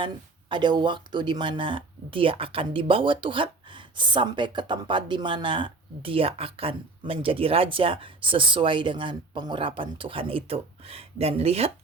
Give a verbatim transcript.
ada waktu di mana dia akan dibawa Tuhan sampai ke tempat di mana dia akan menjadi raja sesuai dengan pengurapan Tuhan itu. Dan lihat